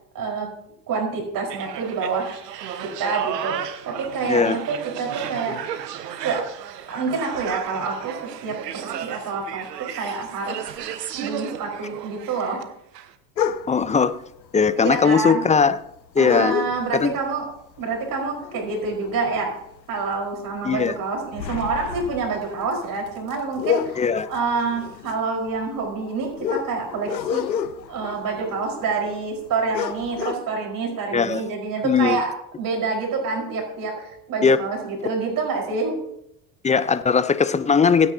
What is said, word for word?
eee, kuantitasnya tuh di bawah kita gitu. Tapi kayaknya tuh kita tuh kayak se mungkin aku ya, kalau aku setiap pergi atau apa tuh kayak harus beli sepatu gitu loh. Oh, oh. Ya karena ya, kamu suka. Iya. Uh, berarti kan kamu berarti kamu kayak gitu juga ya. Kalau sama yeah. baju kaos nih, semua orang sih punya baju kaos ya, cuman mungkin yeah. uh, kalau yang hobi ini kita kayak koleksi uh, baju kaos dari store yang ini, terus store ini, store yeah. ini, jadinya tuh kayak beda gitu kan tiap-tiap baju yep. kaos gitu, gitu nggak sih? Ya ada rasa kesenangan gitu